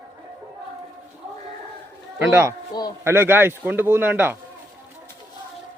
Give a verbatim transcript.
കണ്ടോ? Hello guys, കൊണ്ടുപോകുന്ന കണ്ടോ?